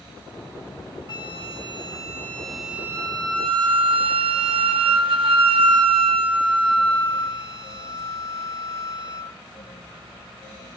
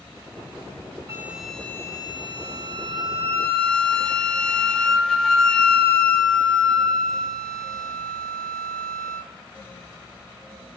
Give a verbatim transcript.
(no speech)